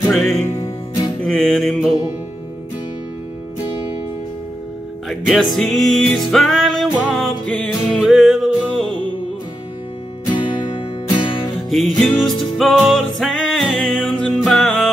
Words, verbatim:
pray anymore. I guess he's finally walking with the Lord. He used to fold his hands and bow